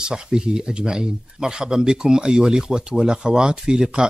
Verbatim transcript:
صحبه أجمعين. مرحبا بكم أيها الإخوة والأخوات في لقاء